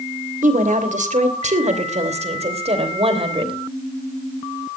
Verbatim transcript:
He went out and destroyed two hundred Philistines instead of one hundred.